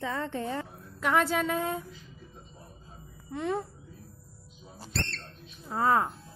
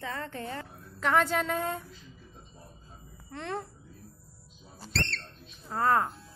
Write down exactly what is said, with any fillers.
आ गया। कहाँ जाना है? हम्म हाँ